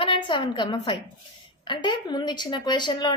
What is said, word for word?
and seven comma five అంటే ముందు ఇచ్చిన క్వశ్చన్లో